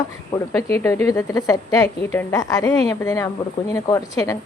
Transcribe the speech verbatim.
ഉടുപ്പൊക്കെ ഇട്ട് ഒരു വിധത്തിൽ സെറ്റാക്കിയിട്ടുണ്ട്. അത് കഴിഞ്ഞപ്പോഴത്തേനും അമ്പുടുക്കുഞ്ഞിന് കുറച്ച് നേരം